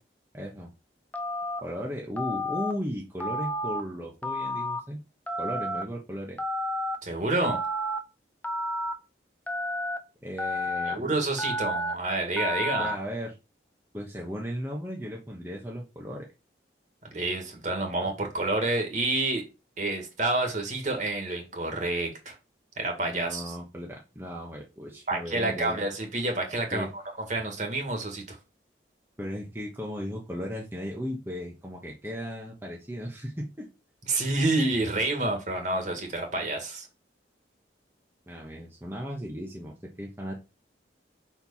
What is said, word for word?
Eso. Colores. Uh, uy, colores colofobia, dijo usted. Colores, me voy por colores. ¿Seguro? Eh, Seguro, Sosito. A ver, diga, diga. A ver, pues según el nombre yo le pondría eso a los colores. Listo, entonces nos vamos por colores y estaba Sosito en lo incorrecto. Era payasos. No, ¿cuál era? No, güey, pucha. ¿Para qué la cambia? Si pilla, ¿para qué la cambia? No confía en usted mismo, Sosito. Pero es que como dijo colores al final, uy, pues como que queda parecido. Sí, rima, pero no, Sosito era payasos. A ver, suena facilísimo. Usted que es fanático.